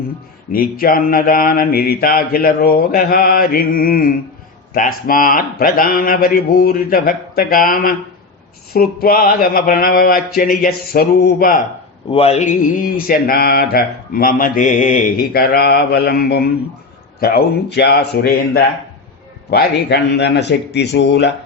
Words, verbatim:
నిత్యాన్నదాననిరితాఖిలరోగహారిం తస్మాత్ ప్రధానపరిపూరితభక్తకామ శ్రుత్వాగమప్రణవవాచ్యనిజస్వరూప వల్లీశనాథ మమ దేహి కరావలంబం క్రౌంచాసురేంద్ర పరిఖండన శక్తిశూల